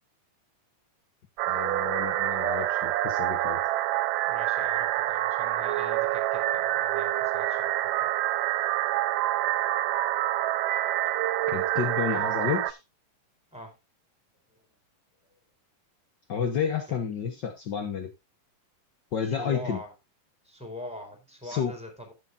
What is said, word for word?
آه، لا ما اعرفش القصه دي خالص. ماشي اعرفها طيب، عشان هي هي دي كانت كدبة ان هي ما حصلتش الحتة دي. كانت كدبه وما حصلتش. اه. هو ازاي اصلا يسرق صباع الملك؟ ولا ده ايتم؟ صواع صواع صواع ده سو زي طبق.